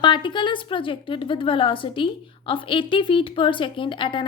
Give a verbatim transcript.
particle is projected with velocity of eighty feet per second at an